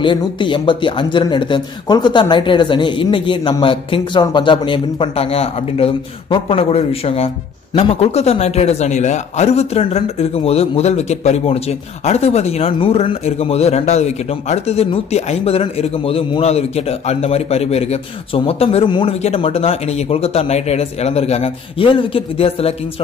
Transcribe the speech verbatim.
நூத்தி எண்பத்தி அஞ்சு ரன் எடுத்து கொல்கத்தா நைட் ரைடர்ஸ் அணி இன்னைக்கு நம்ம கிங்ஸ் லெவன் பஞ்சாப் அணியை வின் பண்ணிட்டாங்க அப்படின்றதும் நோட் பண்ணக்கூடிய ஒரு விஷயங்க. நம்ம கொல்கத்தா நைட் ரைடர்ஸ் அணியில அறுபத்தி ரெண்டு ரன் இருக்கும்போது முதல் விக்கெட் பறி போனுச்சு. அடுத்து பாத்தீங்கன்னா நூறு ரன் இருக்கும்போது ரெண்டாவது விக்கெட்டும், அடுத்தது நூத்தி ஐம்பது ரன் இருக்கும்போது மூணாவது விக்கெட் அந்த மாதிரி பறி போயிருக்கு. சோ மொத்தம் வெறும் மூணு விக்கெட் மட்டும் தான் இன்னைக்கு கொல்கத்தா நைட் ரைடர்ஸ் இழந்திருக்காங்க. ஏழு விக்கெட் வித்தியாசத்துல கிங்ஸ்